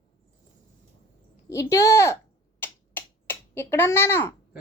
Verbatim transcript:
ఇటు ఇక్కడున్నాను.